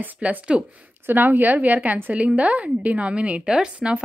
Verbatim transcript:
s plus two. So now here we are cancelling the denominators. Now